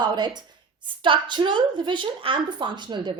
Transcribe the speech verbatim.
about it, structural division and the functional division.